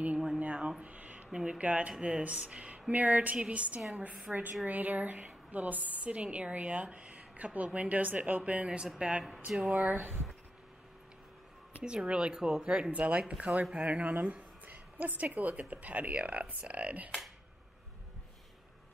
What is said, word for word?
one now. And then we've got this mirror, T V stand, refrigerator, little sitting area, a couple of windows that open, there's a back door. These are really cool curtains. I like the color pattern on them. Let's take a look at the patio outside.